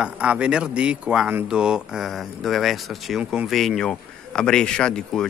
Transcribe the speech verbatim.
A venerdì, quando eh, doveva esserci un convegno a Brescia di cui